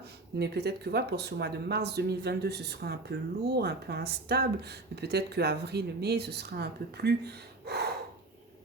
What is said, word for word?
Mais peut-être que voilà, pour ce mois de mars deux mille vingt-deux, ce sera un peu lourd, un peu instable. Mais peut-être qu'avril, mai, ce sera un peu plus